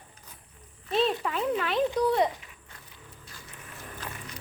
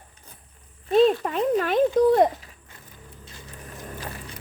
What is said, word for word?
ஏய் time nine two